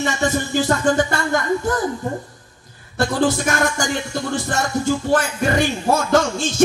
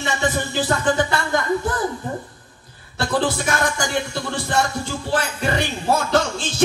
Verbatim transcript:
Nyusahkan tetangga ente ente. Tekudu sekarat tadi itu kudu tujuh poe gering modal ngisi.